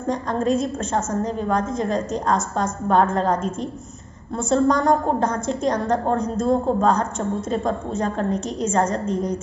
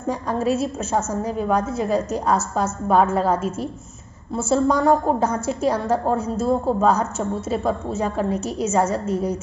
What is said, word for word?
में अंग्रेजी प्रशासन ने विवादित जगह के आसपास बाड़ लगा दी थी। मुसलमानों को ढांचे के अंदर और हिंदुओं को बाहर चबूतरे पर पूजा करने की इजाज़त दी गई थी।